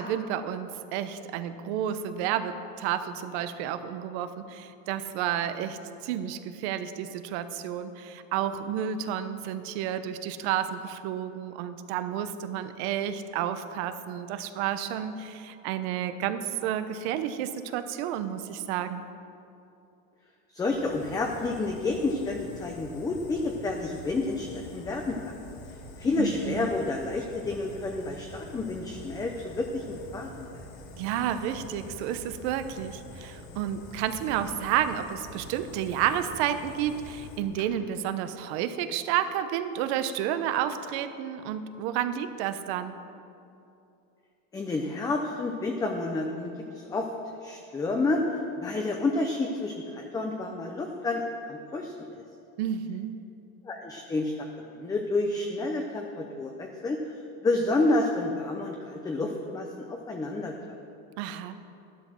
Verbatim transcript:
wird bei uns echt eine große Werbetafel zum Beispiel auch umgeworfen. Das war echt ziemlich gefährlich, die Situation. Auch Mülltonnen sind hier durch die Straßen geflogen und da musste man echt aufpassen. Das war schon eine ganz, äh, gefährliche Situation, muss ich sagen. Solche umherfliegende Gegenstände zeigen gut, wie gefährlich Wind in Städten werden kann. Viele schwere oder leichte Dinge können bei starkem Wind schnell zu wirklichen Gefahren werden. Ja, richtig, so ist es wirklich. Und kannst du mir auch sagen, ob es bestimmte Jahreszeiten gibt, in denen besonders häufig starker Wind oder Stürme auftreten? Und woran liegt das dann? In den Herbst- und Wintermonaten gibt es oft Stürme, weil der Unterschied zwischen kalter und warmer Luft dann am größten ist. Mhm. Da entstehen starke Winde durch schnelle Temperaturwechsel, besonders wenn warme und kalte Luftmassen aufeinandertreffen. Aha.